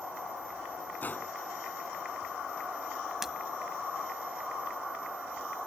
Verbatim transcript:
(no speech)